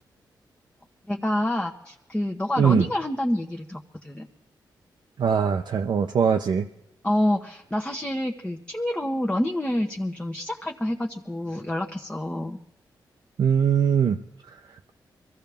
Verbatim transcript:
내가 그 너가 음, 러닝을 한다는 얘기를 들었거든. 아, 잘, 어, 좋아하지. 어, 나 사실 그 취미로 러닝을 지금 좀 시작할까 해가지고 연락했어. 음,